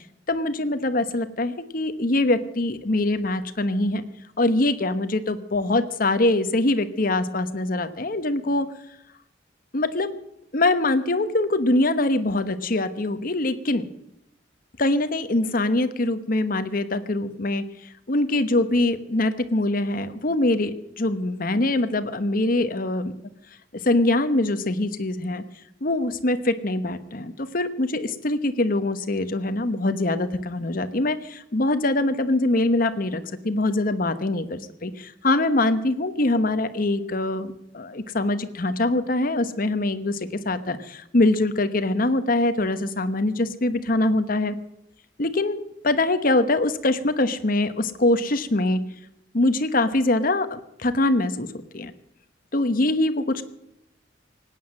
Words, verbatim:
तब मुझे मतलब ऐसा लगता है कि ये व्यक्ति मेरे मैच का नहीं है। और ये क्या, मुझे तो बहुत सारे ऐसे ही व्यक्ति आस-पास नज़र आते हैं जिनको मतलब मैं मानती हूँ कि उनको दुनियादारी बहुत अच्छी आती होगी, लेकिन कहीं न कहीं इंसानियत के रूप में, मानवीयता के रूप में, उनके जो भी नैतिक मूल्य हैं, वो मेरे जो मैंने मतलब मेरे अ, संज्ञान में जो सही चीज़ है, वो उसमें फिट नहीं बैठते हैं। तो फिर मुझे इस तरीके के लोगों से जो है ना बहुत ज़्यादा थकान हो जाती है। मैं बहुत ज़्यादा मतलब उनसे मेल-मिलाप नहीं रख सकती, बहुत ज़्यादा बातें नहीं कर सकती। हाँ, मैं मानती हूँ कि हमारा एक अ, एक सामाजिक ढाँचा होता है, उसमें हमें एक-दूसरे के साथ मिल-जुल करके रहना होता है, थोड़ा-सा सामंजस्य भी बिठाना होता है। लेकिन पता है क्या होता है, उस कश्मकश में, उस कोशिश में मुझे काफ़ी ज़्यादा थकान महसूस होती है। तो ये ही वो कुछ